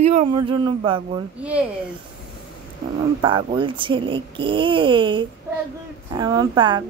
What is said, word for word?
তুইও আমার জন্য পাগল। ইয়েস, আমার পাগল ছেলেকে, আমার পাগল